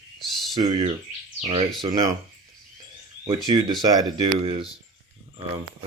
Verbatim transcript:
sue you. All right, so now what you decide to do is um,